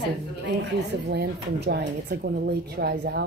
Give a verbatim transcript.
increase of land from drying. It's like when a lake dries out.